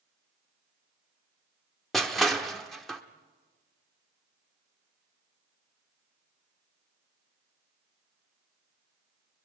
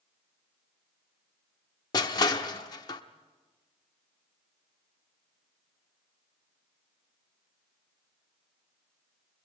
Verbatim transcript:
(no speech)